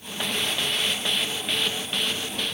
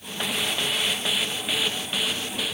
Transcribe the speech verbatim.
(no speech)